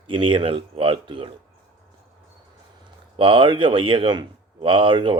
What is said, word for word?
இனிய நல் வாழ்த்துகளும். வாழ்க வையகம், வாழ்க